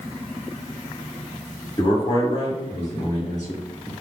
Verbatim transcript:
You work for it, Brad? Or does it want me to answer?